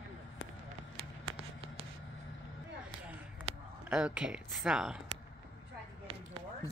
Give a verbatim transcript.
Okay, so